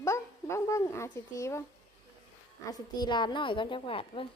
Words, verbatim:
เบิ้งเบิ้งเบิ้งอาสิตีเบิ้งอาสิตีลานน้อยก่อนจักบาทเบิ้ง